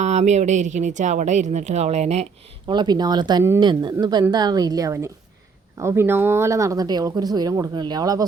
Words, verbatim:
ആമി എവിടെ ഇരിക്കണിച്ചാൽ അവിടെ ഇരുന്നിട്ട് അവളേനെ അവളെ പിന്നാലെ തന്നെ നിന്ന് ഇന്നിപ്പോൾ എന്താണെന്നറിയില്ല അവന് അവൾ പിന്നാലെ നടന്നിട്ട് അവൾക്കൊരു സ്വൈരം കൊടുക്കണില്ല അവളപ്പോൾ